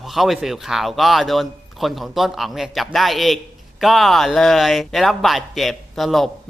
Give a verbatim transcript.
พอเข้าไปสืบข่าวก็โดนคนของต้นอ๋องเนี่ยจับได้อีกก็เลยได้รับบาดเจ็บสลบ